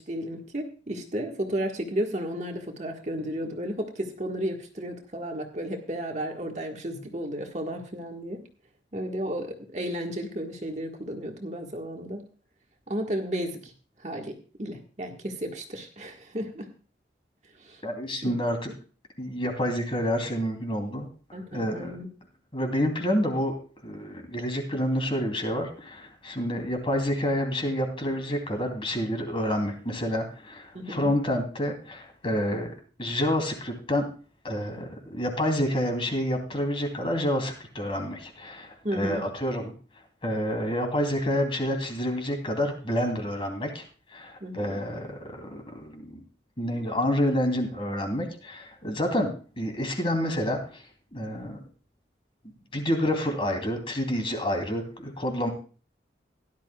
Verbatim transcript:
Diyelim ki, işte, fotoğraf çekiliyor, sonra onlar da fotoğraf gönderiyordu. Böyle hop kesip onları yapıştırıyorduk falan. Bak, böyle hep beraber oradaymışız gibi oluyor falan filan diye. Öyle o eğlencelik öyle şeyleri kullanıyordum ben zamanında. Ama tabii basic hâliyle, yani kes yapıştır. Yani, şimdi artık yapay zekâyla her şey mümkün oldu. Eee, ve benim planım da bu, eee, gelecek planımda şöyle bir şey var. Şimdi yapay zekâya bir şey yaptırabilecek kadar bir şeyleri öğrenmek. Mesela Hı hı. frontend'de, eee, JavaScript'ten, eee, yapay zekâya bir şeyi yaptırabilecek kadar JavaScript öğrenmek. Hı Eee, hı. atıyorum, eee, yapay zekâya bir şeyler çizdirebilecek kadar Blender öğrenmek. Hı hı. Eee, neydi? Unreal Engine öğrenmek. Zaten e, eskiden mesela e, videographer ayrı, üç D'ci ayrı, kodlama